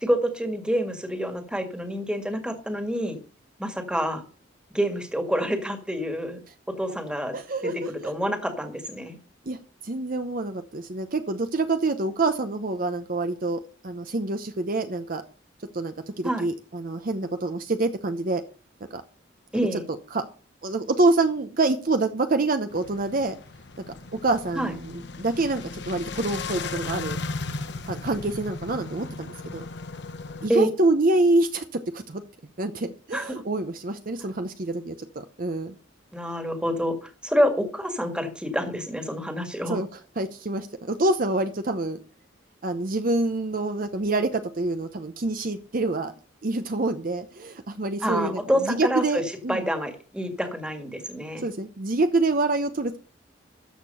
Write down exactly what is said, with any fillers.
仕事中にゲームするようなタイプの人間じゃなかったのに、まさかゲームして怒られたっていうお父さんが出てくると思わなかったんですね。いや、全然思わなかったですね。結構どちらかというとお母さんの方がなんか割とあの専業主婦で、なんかちょっとなんか時々はい。あの変なこともしててって感じで、なんかなんかちょっええ。とかおお父さんが一方だばかりがなんか大人で、なんかお母さんはい。だけなんかちょっと割と子供っぽいところがあるか関係性なのかななんて思ってたんですけど、意ええ。外とお似合いしちゃったってことって、なんて思いもしましたね、その話聞いた時はちょっと。うん。なるほど。それはお母さんから聞いたんですね、その話そう、を。はい、聞きました。お父さんは割と多分、あの、自分のなんか見られ方というのを多分気にしてるはいると思うんで、あんまりそういうああ、なんか自お父さんからはそういう虐で失うん、敗談は言いたくないんですね。そうですね、自虐で笑いを取る